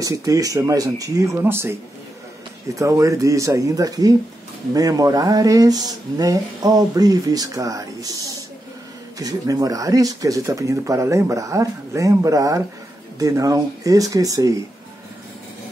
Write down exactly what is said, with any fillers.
Esse texto é mais antigo, eu não sei. Então ele diz ainda aqui, memorares ne obliviscaris. Memorares, quer dizer, está pedindo para lembrar, lembrar de não esquecer.